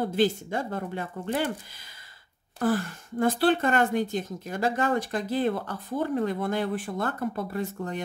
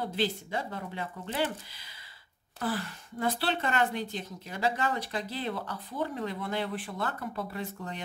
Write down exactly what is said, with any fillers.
ну, двести, да, два рубля округляем. Настолько разные техники. Когда Галочка Агеева оформила его, она его еще лаком побрызгала.